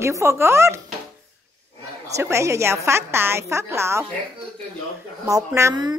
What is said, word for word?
You forgot. Sức khỏe dồi dào, phát tài, phát lộc. Một năm.